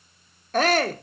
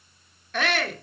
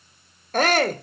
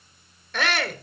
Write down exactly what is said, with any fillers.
Hey!